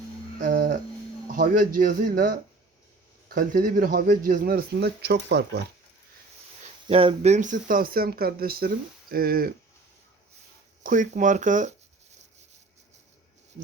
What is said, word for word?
e, havya cihazıyla kaliteli bir havya cihazının arasında çok fark var. Yani benim size tavsiyem kardeşlerim, e, Quick marka